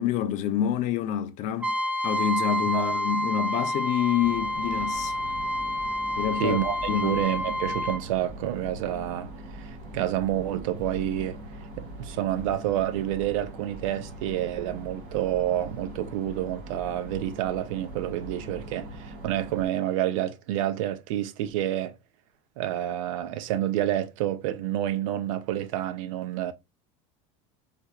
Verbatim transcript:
non mi ricordo se Money o un'altra, ha utilizzato una, una base di, di N A S. Sì, Direbbe Money una... pure mi è piaciuto un sacco, casa, casa molto, poi sono andato a rivedere alcuni testi ed è molto, molto crudo, molta verità alla fine in quello che dice, perché non è come magari gli, al- gli altri artisti che, eh, essendo dialetto, per noi non napoletani, non